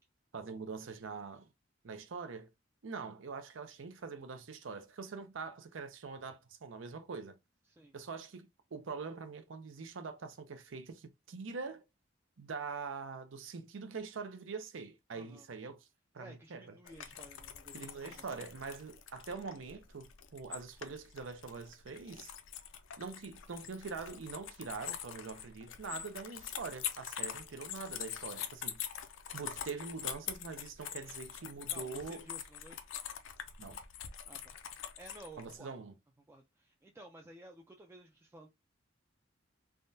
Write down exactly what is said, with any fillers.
Fazem mudanças na, na história? Não, eu acho que elas têm que fazer mudanças de histórias, porque você não tá, você quer assistir uma adaptação da mesma coisa. Sim. Eu só acho que o problema pra mim é quando existe uma adaptação que é feita que tira da, do sentido que a história deveria ser. Aí Aham. isso aí é o que pra É, mim que quebra. diminui a história, né, em vez de Diminui a acrescentar. história. Mas até o momento, com as escolhas que The Last of Us fez, não, ti- não tinham tirado e não tiraram, pelo menos eu acredito, nada da minha história. A série não tirou nada da história. Tipo assim, mu- teve mudanças, mas isso não quer dizer que Calma, você mudou. viu a Season dois? Não. Ah, tá. É, não, eu Quando a Season concordo. um. Eu concordo. Então, mas aí é do que eu tô vendo as pessoas falando